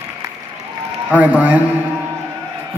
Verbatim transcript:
All right, Brian.